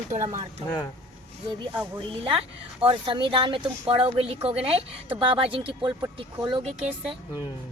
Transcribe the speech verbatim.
तोड़ा मारता हूँ। ये भी अघोरी लीला। और संविधान में तुम पढ़ोगे लिखोगे नहीं तो बाबा जी की पोल पट्टी खोलोगे कैसे?